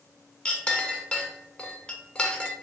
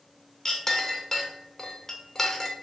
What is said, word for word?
(no speech)